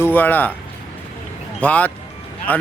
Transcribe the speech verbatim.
વાળા ભાત